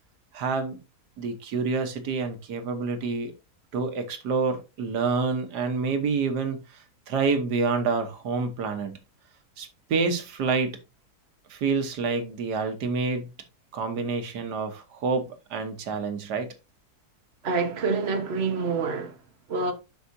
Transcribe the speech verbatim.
have the curiosity and capability to explore, learn, and maybe even thrive beyond our home planet. Space flight feels like the ultimate combination of hope and challenge, right? I couldn't agree more. Well,